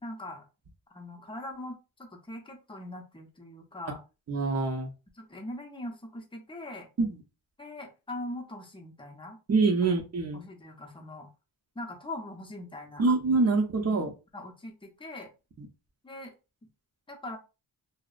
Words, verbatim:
なんか、あの、体もちょっと低血糖になっているというか、ああ、ちょっとエネルギーを不足してて、うん、で、あの、もっと欲しいみたいな、うんうんうん。欲しいというか、その、なんか糖分欲しいみたいな、ああ、なるほど。が陥ってて、で、だから、